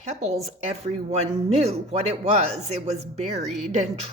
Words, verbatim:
Pebbles, everyone knew what it was. It was buried and